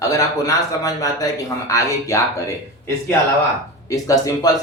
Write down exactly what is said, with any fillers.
अगर आपको ना समझ में आता है कि हम आगे क्या करें, इसके अलावा इसका सिंपल